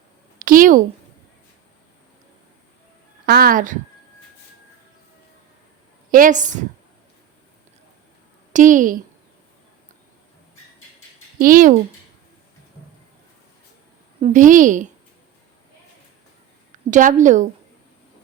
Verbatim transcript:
Q R S T U V W